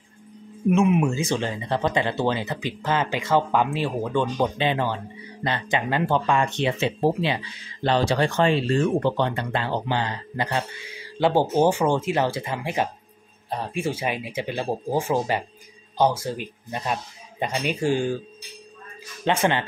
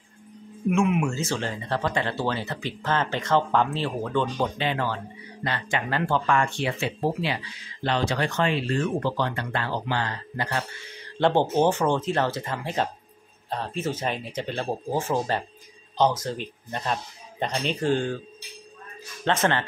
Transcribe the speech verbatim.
นุ่มมือที่สุดเลยนะครับเพราะแต่ละตัวเนี่ยถ้าผิดพลาดไปเข้าปั๊มนี่โหโดนบดแน่นอนนะจากนั้นพอปลาเคลียร์เสร็จปุ๊บเนี่ยเราจะค่อยๆลื้ออุปกรณ์ต่างๆออกมานะครับระบบ Overflow ที่เราจะทำให้กับพี่สุชัยเนี่ยจะเป็นระบบ Overflow แบบ All Service นะครับแต่ครั้นี้คือลักษณะ